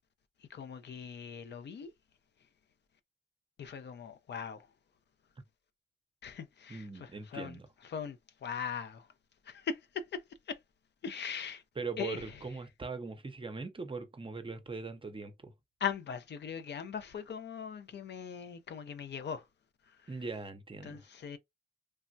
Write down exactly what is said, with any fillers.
Y como que lo vi y fue como, wow. Mm, fue, fue un, entiendo. fue un wow. ¿Pero Eh, por cómo estaba como físicamente o por cómo verlo después de tanto tiempo? ambas, yo creo que ambas fue como que me, como que me llegó. Ya entiendo. Entonces